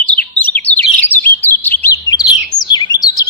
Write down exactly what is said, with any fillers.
(no speech)